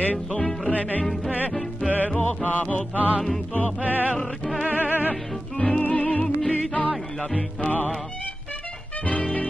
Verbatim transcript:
E son fremente, però t'amo tanto perché tu mi dai la vita.